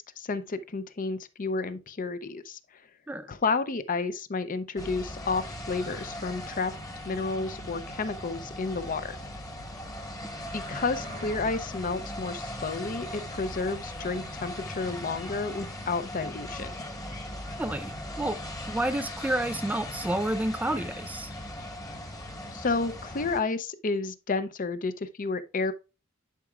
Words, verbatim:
since it contains fewer impurities. Sure. Cloudy ice might introduce off flavors from trapped minerals or chemicals in the water. Because clear ice melts more slowly, it preserves drink temperature longer without dilution. Really? Well, why does clear ice melt slower than cloudy ice? So, clear ice is denser due to fewer air